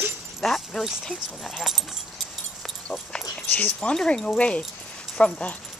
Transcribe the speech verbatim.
That really stinks when that happens. Oh, she's wandering away from the